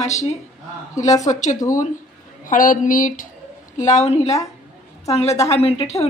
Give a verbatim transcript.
अशी हिला स्वच्छ धुवून हळद मीठ लावून हिला चांगलं दहा मिनिटं ठेवलं.